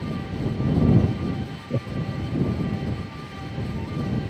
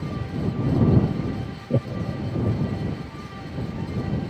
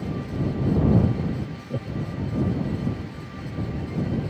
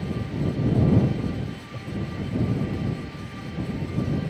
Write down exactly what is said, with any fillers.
(no speech)